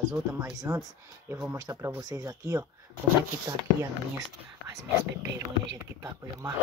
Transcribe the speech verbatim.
as outras, mas antes eu vou mostrar pra vocês aqui, ó, como é que tá aqui as minhas, as minhas peperônias, gente, que tá a coisa mais